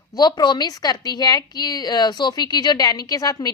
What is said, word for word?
वो प्रॉमिस करती है कि सोफी की जो डैनी के साथ